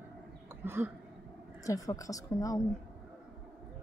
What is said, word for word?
Der hat voll krass grüne Augen.